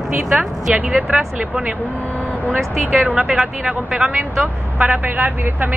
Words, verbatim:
cita y aquí detrás se le pone un, un sticker, una pegatina con pegamento para pegar directamente